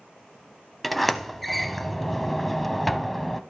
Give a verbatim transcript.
(no speech)